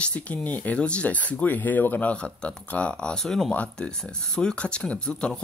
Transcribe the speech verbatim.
的に江戸時代すごい平和が長かったとか、そういうのもあってですね、そういう価値観がずっと残